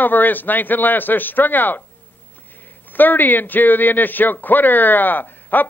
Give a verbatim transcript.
Over his ninth and last, they're strung out. thirty into the initial quarter. Uh, up